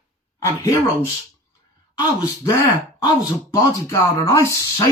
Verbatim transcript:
and heroes. I was there. I was a bodyguard and I saved